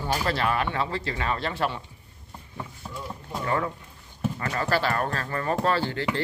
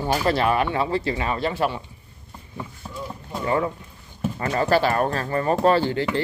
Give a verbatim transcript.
Không có nhờ ảnh, không biết chừng nào dám xong. Giỏi lắm. Anh ở Cái Tàu nha, mai mốt có gì để chỉ.